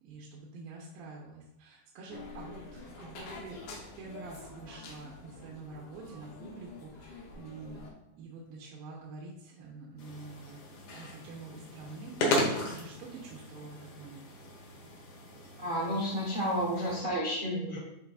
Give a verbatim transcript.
и чтобы ты не расстраивалась. Скажи, а вот когда ты первый раз вышла на своей новой работе, на публику, и вот начала говорить на языке новой страны, что ты чувствовала в этот момент? А, ну, сначала ужасающий ужас.